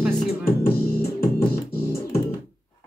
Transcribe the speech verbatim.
Спасибо.